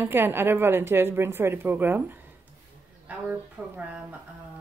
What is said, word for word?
Can other volunteers bring for the program? Our program. Uh